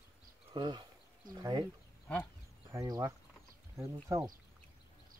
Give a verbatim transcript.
เออใครฮะใครวะเฮ้ยมึงเศร้า